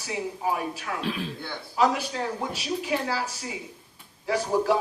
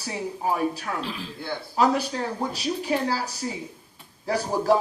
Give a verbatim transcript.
are eternal. Yes. Understand what you cannot see. That's what God